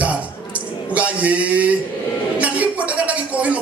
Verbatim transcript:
ndani. Ugaye. Na nilipotaka kiko